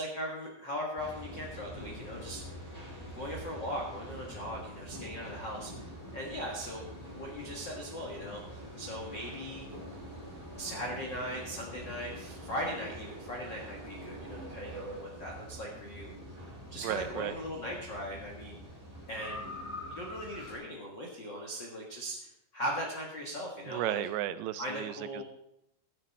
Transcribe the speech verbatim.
like however, however often you can throughout the week, you know, just going out for a walk, going on a jog, you know, just getting out of the house. And yeah, so what you just said as well, you know, so maybe Saturday night, Sunday night, Friday night even, Friday night might be good, you know, depending on what that looks like for you. Just kind right, of going right. a little night drive, I mean, and you don't really need to bring anyone with you, honestly, like just have that time for yourself, you know, Right, like right. Listen find to a music. is- cool